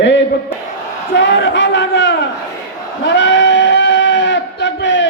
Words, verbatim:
এই জোর হালানা নারায়ে তাকবীর।